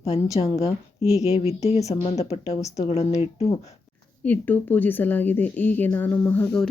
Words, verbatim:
ಪಂಚಾಂಗ ಹೀಗೆ ವಿದ್ಯೆಗೆ ಸಂಬಂಧಪಟ್ಟ ವಸ್ತುಗಳನ್ನು ಇಟ್ಟು ಇಟ್ಟು ಪೂಜಿಸಲಾಗಿದೆ. ಹೀಗೆ ನಾನು ಮಹಾಗೌರಿ